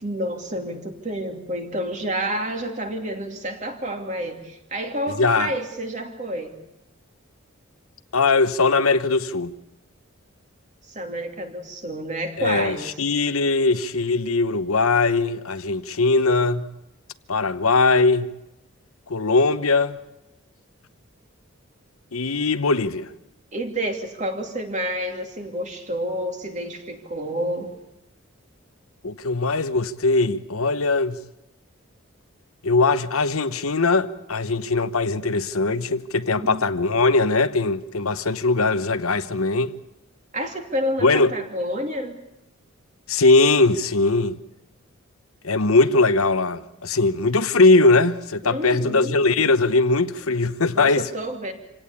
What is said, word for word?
Nossa, é muito tempo. Então já já tá vivendo de certa forma aí. Aí qual outro Já. país você já foi? Ah, eu só na América do Sul. Essa América do Sul, né? É, Quais? Chile, Chile, Uruguai, Argentina, Paraguai, Colômbia e Bolívia. E desses, qual você mais assim gostou, se identificou? O que eu mais gostei, olha, eu acho a Argentina, a Argentina é um país interessante, porque tem a Patagônia, né? Tem, tem bastante lugares legais também. Ah, você foi lá na Bueno, Patagônia? sim, sim, é muito legal lá. Assim, muito frio, né? Você tá perto das Uhum. geleiras ali, muito frio, Nossa, eu mas tô vendo.